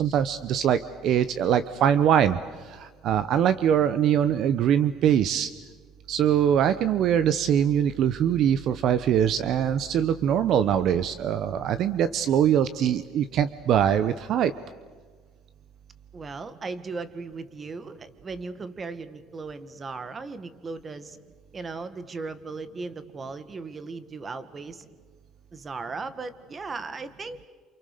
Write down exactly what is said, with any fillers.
sometimes just like age, like fine wine. Uh, unlike your neon uh, green paste. So I can wear the same Uniqlo hoodie for five years and still look normal nowadays. Uh, I think that's loyalty you can't buy with hype. Well, I do agree with you. When you compare Uniqlo and Zara, Uniqlo does, you know, the durability and the quality really do outweighs Zara. But yeah, I think